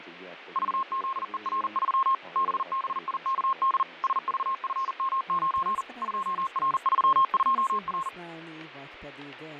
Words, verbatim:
tudják, hogy mindenki okadózzon, ahol a tevékenységet viszont betartasz. A transzferágazást azt kötelező használni, vagy pedig